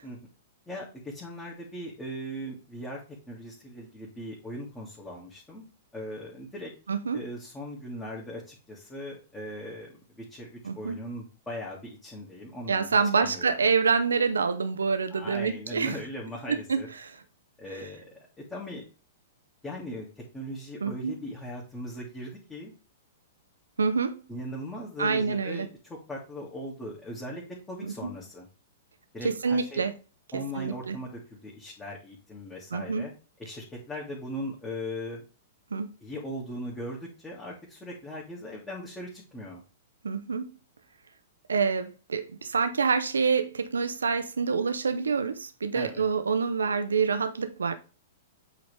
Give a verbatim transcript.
Hı hı. Ya, geçenlerde bir, eee, V R teknolojisiyle ilgili bir oyun konsolu almıştım. Eee, direkt, Hı hı. eee, son günlerde açıkçası, eee, Witcher Hı üç hı. oyunun bayağı bir içindeyim. Ya, Ondan da sen başka çıkamıyorum. evrenlere daldın bu arada demek ki. Aynen öyle maalesef. Eee, e, tabii, yani, teknoloji Hı hı. öyle bir hayatımıza girdi ki Hı hı. inanılmaz Aynen öyle. derecede çok farklı oldu. Özellikle Hı COVID hı. sonrası. Direkt her şey Kesinlikle, online kesinlikle. ortama döküldü, işler, eğitim vs. Hı hı. E, şirketler de bunun, eee, Hı. iyi olduğunu gördükçe artık sürekli herkes evden dışarı çıkmıyor. Hı hı. Eee, e sanki her şeye teknoloji sayesinde ulaşabiliyoruz. Bir de o Evet. onun verdiği rahatlık var.